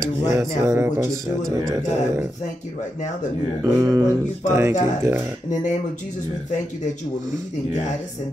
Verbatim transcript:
And right yes, now for what you're doing, Lord God, we thank you right now that we will wait upon you, Father God. God. In the name of Jesus, yes. we thank you that you will lead and yes. guide us and